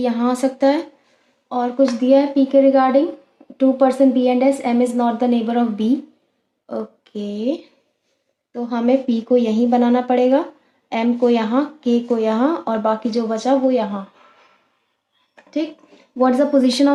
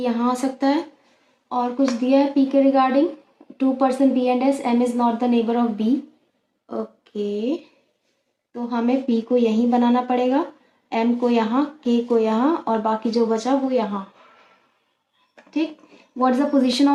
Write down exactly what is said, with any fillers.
यहाँ आ सकता है। और कुछ दिया है पी के regarding, two percent B and S, M is not the neighbour of B. Okay, तो हमें पी को यहीं बनाना पड़ेगा, एम को यहाँ, के को यहाँ, और बाकी जो बचा वो यहाँ। ठीक, what is the position of